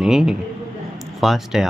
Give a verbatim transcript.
नहीं फास्ट है